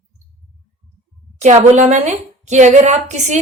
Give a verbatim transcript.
क्या बोला मैंने कि अगर आप किसी